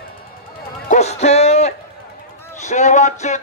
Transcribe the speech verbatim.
कुस्ती शेवटची